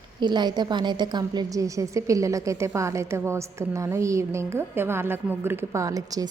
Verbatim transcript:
ఇలా అయితే పని అయితే కంప్లీట్ చేసేసి పిల్లలకైతే పాలైతే పోస్తున్నాను. ఈవినింగ్ వాళ్ళకి ముగ్గురికి పాలు ఇచ్చేసి